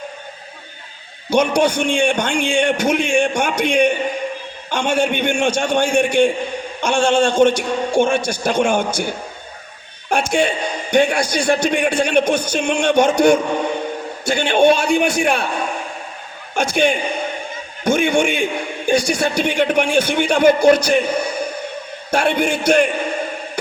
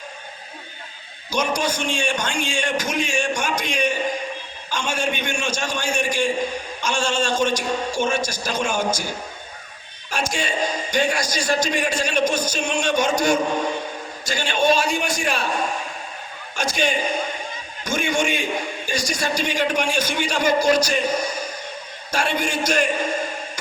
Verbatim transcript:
গল্প শুনিয়ে ভাঙিয়ে ফুলিয়ে ফাঁপিয়ে আমাদের বিভিন্ন জাত ভাইদেরকে আলাদা আলাদা করে করার চেষ্টা করা হচ্ছে। আজকে ফেক এসটি সার্টিফিকেট যেখানে পশ্চিমবঙ্গে ভরপুর, যেখানে ও আদিবাসীরা আজকে ভুরি ভুরি এসটি সার্টিফিকেট বানিয়ে সুবিধা ভোগ করছে, তার বিরুদ্ধে